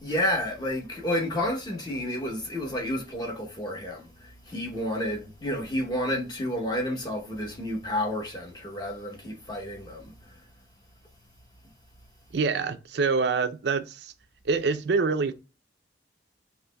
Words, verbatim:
Yeah, like, well, in Constantine, it was it was like it was political for him. He wanted, you know, he wanted to align himself with this new power center rather than keep fighting them. Yeah, so uh, that's it, it's been really